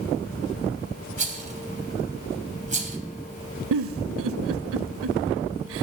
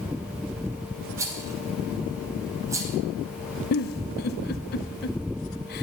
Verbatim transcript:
(no speech)